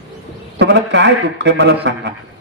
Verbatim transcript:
तुम्हाला काय दुःख आहे मला सांगा.